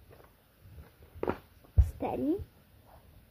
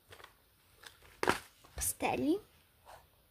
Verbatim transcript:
Pasteli.